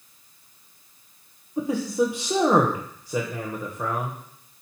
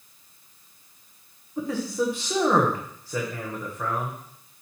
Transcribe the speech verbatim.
"But this is absurd," said Anne with a frown.